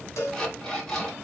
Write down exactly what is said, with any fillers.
(no speech)